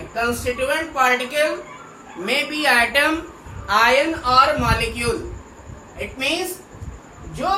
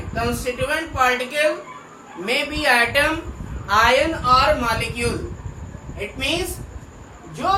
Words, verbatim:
Constituent particle may be atom, ion or molecule. It means जो